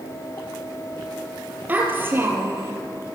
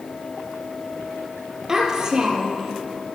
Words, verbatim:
Action!